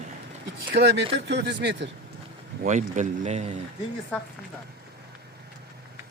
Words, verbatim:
ikki kilometr to'rt yuz metr. Voy billahi. Dengiz sahifasidan.